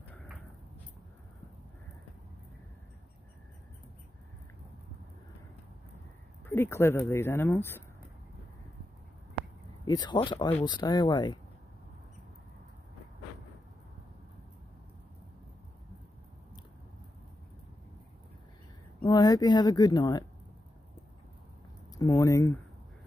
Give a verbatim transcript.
Pretty clever, these animals. It's hot, I will stay away. Well, I hope you have a good night, morning,